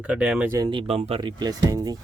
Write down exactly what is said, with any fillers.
ఇంకా డ్యామేజ్ అయింది, bumper replace అయింది.